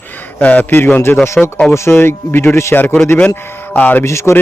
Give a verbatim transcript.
পীরগঞ্জে। দর্শক অবশ্যই ভিডিওটি শেয়ার করে দিবেন, আর বিশেষ করে